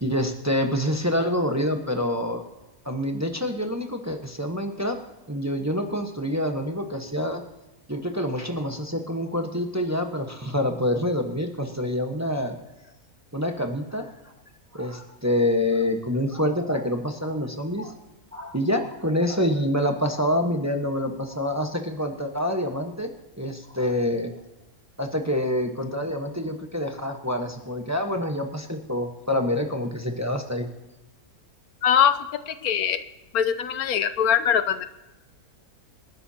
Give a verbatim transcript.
Y este, pues ese era algo aburrido, pero a mí, de hecho, yo lo único que hacía en Minecraft, yo, yo no construía, lo único que hacía, yo creo que lo mucho nomás hacía como un cuartito y ya para, para poderme dormir, construía una, una camita, este, como un fuerte para que no pasaran los zombies. Y ya, con eso, y me la pasaba minando, me la pasaba hasta que encontraba diamante, este, hasta que encontraba diamante yo creo que dejaba de jugar, así como de que, ah, bueno, ya pasé el juego, para mí era como que se quedaba hasta ahí. Ah, fíjate que, pues yo también lo llegué a jugar, pero cuando